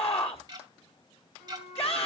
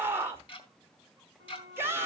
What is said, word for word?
(no speech)